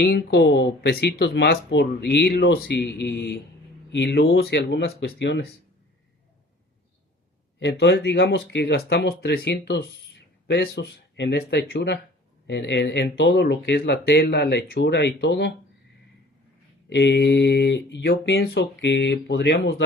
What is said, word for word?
cinco pesitos más por hilos y, y, y luz y algunas cuestiones. Entonces digamos que gastamos trescientos pesos en esta hechura, en, en, en todo lo que es la tela, la hechura y todo. Eh, yo pienso que podríamos dar